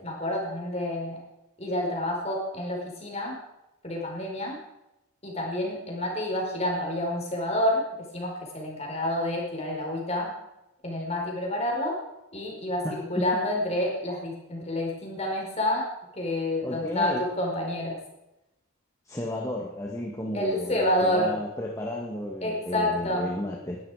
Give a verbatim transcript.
Me acuerdo también de ir al trabajo en la oficina, pre-pandemia, y también el mate iba girando. Había un cebador, decimos que es el encargado de tirar el agüita en el mate y prepararlo, y iba circulando entre, las, entre la distinta mesa que, okay. donde estaban tus compañeros. Cebador, así como... El cebador. Preparando el, Exacto. el, el mate.